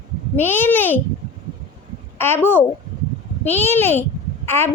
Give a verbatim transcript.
மேலே above மேலே above